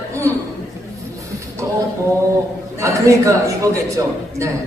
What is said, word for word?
음. 또 뭐, 아, 그러니까 이거겠죠. 네.